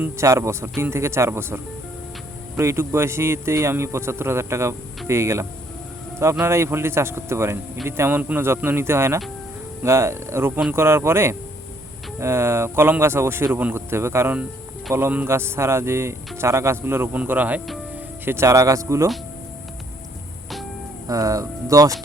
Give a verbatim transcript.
চার বছর তিন থেকে চার বছর তো এইটুক বয়সেতেই আমি পঁচাত্তর হাজার টাকা পেয়ে গেলাম। তো আপনারা এই ফলটি চাষ করতে পারেন। এটি তেমন কোনো যত্ন নিতে হয় না। গা রোপণ করার পরে কলম গাছ অবশ্যই রোপণ করতে হবে, কারণ কলম গাছ ছাড়া যে চারা গাছগুলো রোপণ করা হয় সে চারা গাছগুলো দশ